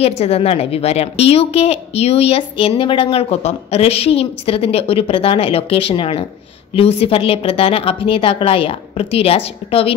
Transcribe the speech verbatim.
ാണ് വിവരം. U K, U S എന്നിവിടങ്ങൾക്കൊപ്പം റഷ്യയും ചിത്രത്തിന്റെ ഒരു പ്രധാന ലൊക്കേഷനാണ്. ലൂസിഫറിലെ പ്രധാന അഭിനേതാക്കളായ പൃഥ്വിരാജ്, ടൊവിനോ